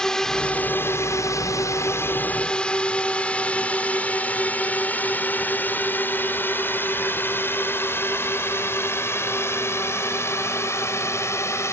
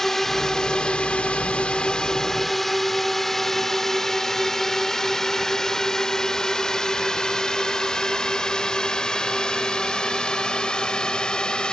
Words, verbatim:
(no speech)